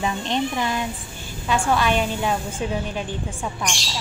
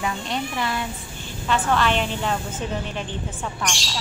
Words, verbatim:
Ang entrance. Kaso ayaw nila, gusto daw nila dito sa pop-up.